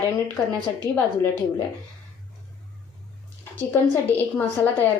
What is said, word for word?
Marinate करण्यासाठी बाजूला ठेवलं आहे. चिकनसाठी एक मसाला तयार